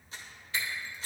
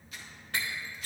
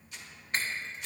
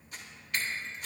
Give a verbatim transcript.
(no speech)